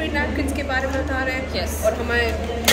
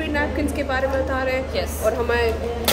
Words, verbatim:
Napkins के बारे में बता रहे हैं yes. और हमारे